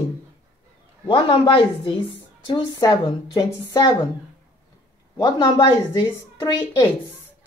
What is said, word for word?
What number is this? two, seven, twenty-seven. What number is this? three, eight.